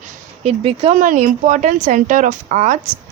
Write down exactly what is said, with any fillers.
It became an important center of arts